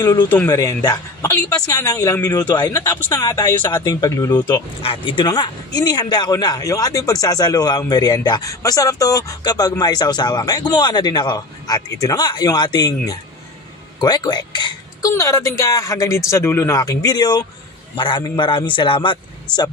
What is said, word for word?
Lulutong merienda. Makalipas nga ng ilang minuto ay natapos na nga tayo sa ating pagluluto. At ito na nga, inihanda ko na yung ating pagsasaluhang merienda. Masarap to kapag may sausawan. Kaya gumawa na din ako. At ito na nga yung ating kwek-kwek. Kung nakarating ka hanggang dito sa dulo ng aking video, maraming maraming salamat sa